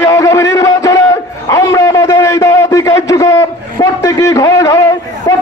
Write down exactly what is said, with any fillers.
আগামী নির্বাচনে আমরা আমাদের এই দাওয়াতি কার্যক্রম প্রত্যেকই ঘরে ঘরে